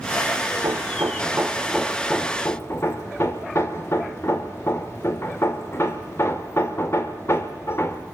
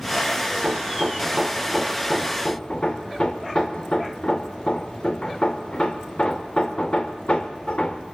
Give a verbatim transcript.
(no speech)